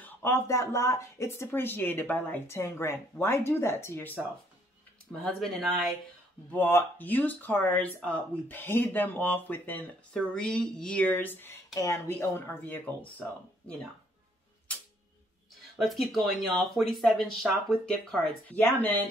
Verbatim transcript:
off that lot, it's depreciated by like ten grand. Why do that to yourself? My husband and I bought used cars. Uh, we paid them off within three years and we own our vehicles. So, you know. Let's keep going, y'all. forty-seven, shop with gift cards. Yeah, man.